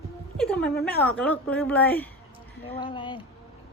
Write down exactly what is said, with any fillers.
นี่ทำไมมันไม่ออกลูกลืมเลยเรียกว่าอะไร